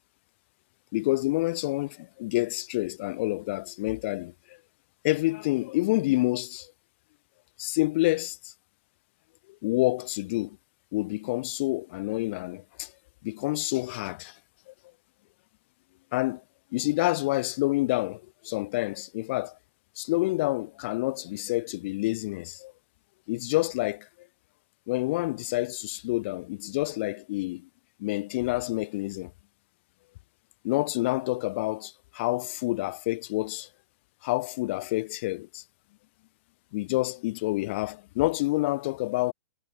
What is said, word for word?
Because the moment someone gets stressed and all of that mentally, everything, even the most simplest work to do will become so annoying and become so hard. And you see, that's why slowing down sometimes, in fact, slowing down cannot be said to be laziness. It's just like when one decides to slow down, it's just like a maintenance mechanism. Not to now talk about how food affects what how food affects health. We just eat what we have. Not to even now talk about